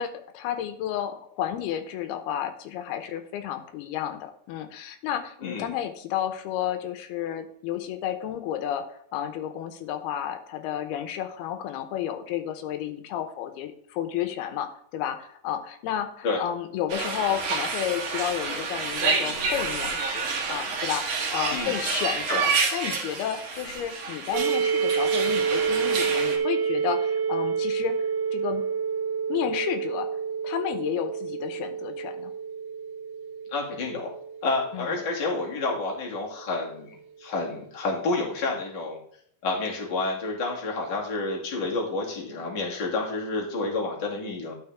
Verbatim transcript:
呃，它的一个环节制的话，其实还是非常不一样的。嗯，那你刚才嗯。也提到说，就是尤其在中国的，啊，这个公司的话，它的人事很有可能会有这个所谓的一票否决否决权嘛，对吧？啊，那，对。嗯，有的时候可能会提到有一个概念叫做被面试，啊，对吧？呃，被嗯。选择。那你觉得就是你在面试的时候，或者你的经历里面，你会觉得，嗯，其实这个面试者，他们也有自己的选择权呢？那肯定有，呃，而嗯。而且我遇到过那种很很很不友善的那种，呃，面试官。就是当时好像是去了一个国企，然后面试，当时是做一个网站的运营。